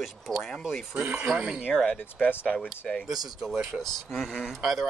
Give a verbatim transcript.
It's brambly fruit, Carmenere at its best, I would say. This is delicious. Mm-hmm. Either